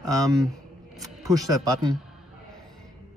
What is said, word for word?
um, push that button.